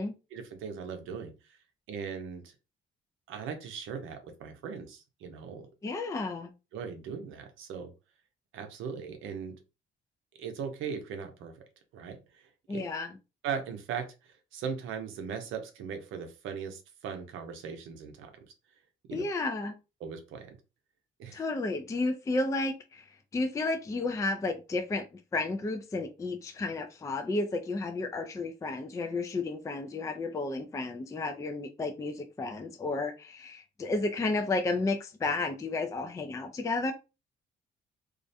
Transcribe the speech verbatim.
different things I love doing, and I like to share that with my friends, you know, Yeah. enjoy doing that, so absolutely, and it's okay if you're not perfect, right? In Yeah. uh, in fact, sometimes the mess ups can make for the funniest fun conversations and times, you know, Yeah. always planned. Totally. Do you feel like do you feel like you have, like, different friend groups in each kind of hobby? It's like you have your archery friends, you have your shooting friends, you have your bowling friends, you have your mu like, music friends, or d is it kind of like a mixed bag? Do you guys all hang out together?